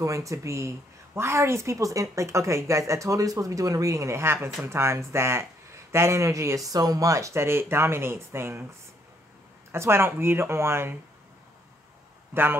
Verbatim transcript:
going to be, why are these people's, in, like, okay, you guys, I totally was supposed to be doing a reading, and it happens sometimes that that energy is so much that it dominates things. That's why I don't read on Donald